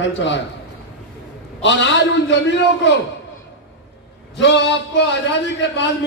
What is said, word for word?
चलाया। और आज उन जमीनों को जो आपको आजादी के बाद